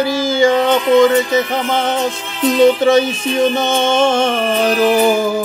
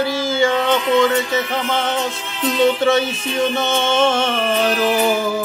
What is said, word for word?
porque jamás lo traicionaron.